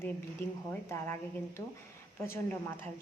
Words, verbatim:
bleeding হয় তার আগে কিন্তু প্রচণ্ড মাথার